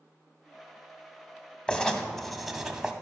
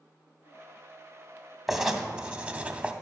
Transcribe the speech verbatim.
(no speech)